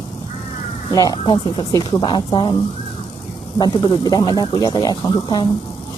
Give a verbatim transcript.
และท่านสิ่งศักดิ์สิทธิ์ครูบาอาจารย์บรรพบุรุษบิดามารดาปู่ย่าตายายของทุกท่าน